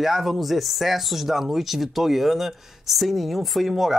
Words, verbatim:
nos excessos da noite vitoriana sem nenhum freio moral.